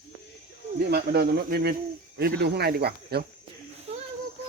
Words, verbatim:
นี่มามาเดินตรงนู้นวินวินวินไปดูข้างในดีกว่าเดี๋ยว